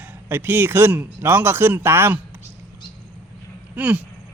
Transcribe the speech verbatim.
ไอพี่ขึ้นน้องก็ขึ้นตามอืม